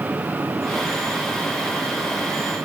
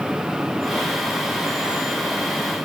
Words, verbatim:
(no speech)